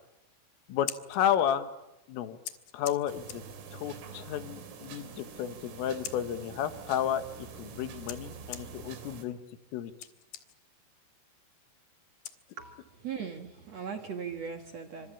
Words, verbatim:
But power, no, power is a totally different thing. Why? Because when you have power, it will bring money and it will also bring security. I like the way you said that.